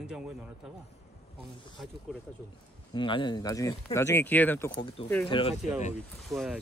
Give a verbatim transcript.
냉장고에 넣어놨다가 먹는 거 가지고 끓여다 줘. 응, 아니 아니 나중에 나중에 기회 되면 또 거기 또 데려가서 같이 가고 좋아야지.